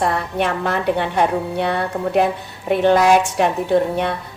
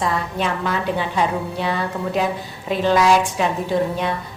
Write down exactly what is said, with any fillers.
nyaman dengan harumnya, kemudian rileks dan tidurnya